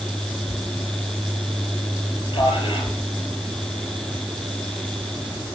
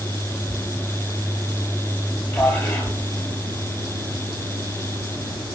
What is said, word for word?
Bye.